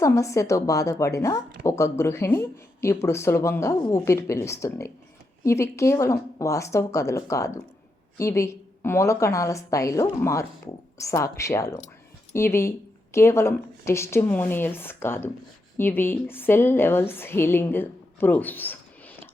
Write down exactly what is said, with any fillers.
సమస్యతో బాధపడిన ఒక గృహిణి ఇప్పుడు సులభంగా ఊపిరి పీలుస్తుంది. ఇవి కేవలం వాస్తవ కథలు కాదు, ఇవి మూలకణాల స్థాయిలో మార్పు సాక్ష్యాలు. ఇవి కేవలం టెస్టిమోనియల్స్ కాదు, ఇవి సెల్ లెవెల్స్ హీలింగ్ ప్రూఫ్స్.